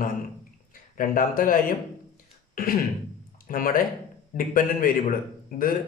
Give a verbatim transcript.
രണ്ടാമത്തെ കാര്യം നമ്മുടെ ഡിപ്പെൻഡൻറ്റ് വേരിയബിൾ, ഇത്